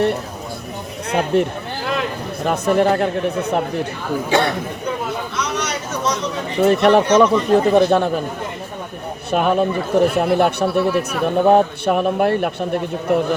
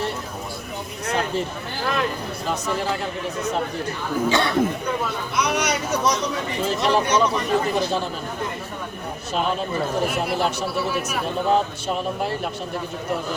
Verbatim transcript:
সাব্বির রাসেলের আগার কেটেছে সাব্বির। তো এই খেলার ফলাফল কী হতে পারে জানাবেন। শাহ আলম যুক্ত রয়েছে, আমি লাকসাম থেকে দেখছি। ধন্যবাদ শাহ আলম ভাই, লাকসাম থেকে যুক্ত হবে।